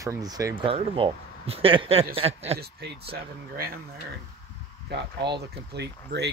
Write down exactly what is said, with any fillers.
from the same carnival. I just, I just paid seven grand there and got all the complete break.